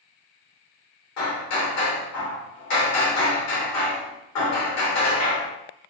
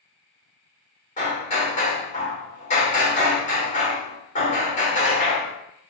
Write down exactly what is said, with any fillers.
(no speech)